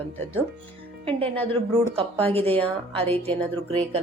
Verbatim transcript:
ಅಂಥದ್ದು. ಅಂಡ್ ಏನಾದರೂ ಬ್ರೂಡ್ ಕಪ್ಪಾಗಿದೆಯಾ, ಆ ರೀತಿ ಏನಾದರೂ ಗ್ರೇ ಕಲರ್